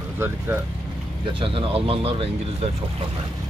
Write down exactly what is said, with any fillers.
Özellikle geçen sene Almanlar ve İngilizler çok fazlaydı.